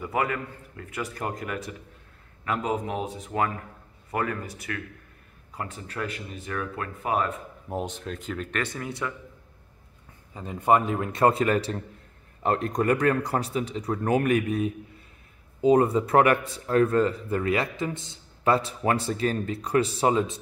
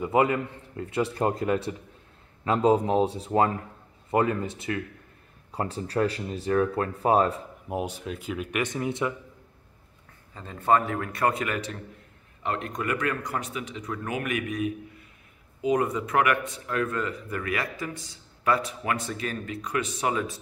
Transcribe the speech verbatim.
The volume, we've just calculated, number of moles is one, volume is two, concentration is zero point five moles per cubic decimeter. And then finally, when calculating our equilibrium constant, it would normally be all of the products over the reactants, but once again, because solids